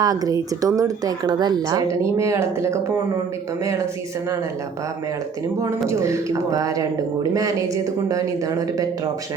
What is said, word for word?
ആഗ്രഹിച്ചിട്ടൊന്നും എടുത്തേക്കണതല്ല. ചേട്ടൻ ഈ മേളത്തിലൊക്കെ പോണോണ്ട് ഇപ്പൊ മേള സീസൺ ആണല്ലോ, അപ്പൊ മേളത്തിനും പോണം ജോലിക്കും. അപ്പൊ രണ്ടും കൂടി മാനേജ് ചെയ്ത് കൊണ്ടുപോകാൻ ഇതാണ് ഒരു ബെറ്റർ ഓപ്ഷൻ.